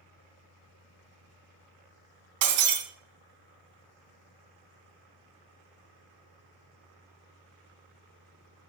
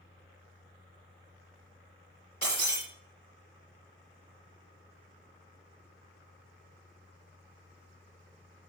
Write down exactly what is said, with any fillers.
(no speech)